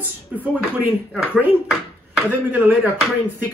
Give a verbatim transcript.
Before we put in our cream, and then we're going to let our cream thicken.